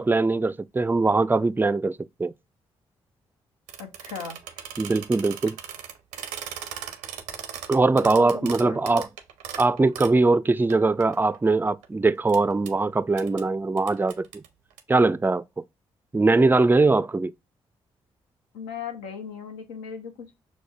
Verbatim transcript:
Plan नहीं कर सकते, हम वहाँ का भी प्लान कर सकते हैं। अच्छा। बिल्कुल बिल्कुल। और बताओ आप, मतलब आप आपने कभी और किसी जगह का आपने आप देखा हो और हम वहाँ का प्लान बनाएं और वहाँ जा सकें, क्या लगता है आपको? नैनीताल गए हो आप कभी? मैं यार गई नहीं हूँ, लेकिन मेरे जो कुछ